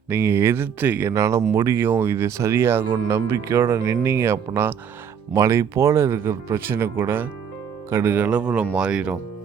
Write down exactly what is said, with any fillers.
நீங்கள் எதிர்த்து என்னால் முடியும், இது சரியாகும் நம்பிக்கையோடு நின்னீங்க அப்படின்னா மலை போல் இருக்கிற பிரச்சனை கூட கடுகளவில் மாறிடும்.